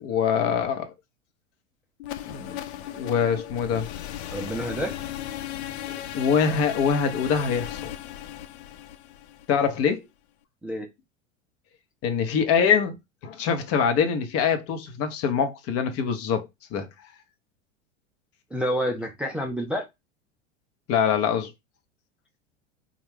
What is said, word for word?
و واسمه ده ربنا هداك. وه... وهد... وده هيحصل. تعرف ليه؟ ليه؟ لأن في آية اكتشفت بعدين إن في آية بتوصف نفس الموقف اللي أنا فيه بالظبط ده. اللي هو إنك تحلم بالبرق؟ لا لا لا أظن